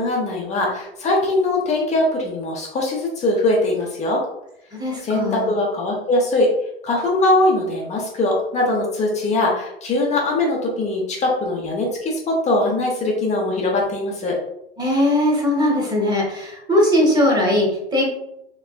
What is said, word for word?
案内は最近の天気アプリにも少しずつ増えていますよ。そうです洗濯か。が乾きやすい、花粉が多いのでマスクをなどの通知や急な雨の時に近くの屋根付きスポットを案内する機能も広がっています。へえ、そうなんですね。もし将来、天